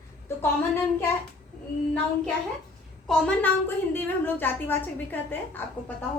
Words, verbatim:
तो common noun क्या है, नाउन क्या है? कॉमन नाउन को हिंदी में हम लोग जातिवाचक भी कहते हैं, आपको पता हो